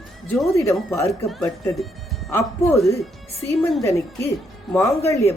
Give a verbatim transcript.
ஜோதிடம் பார்க்கப்பட்டது. அப்போது சீமந்தனுக்கு மாங்கல்ய